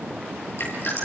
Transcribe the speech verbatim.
(no speech)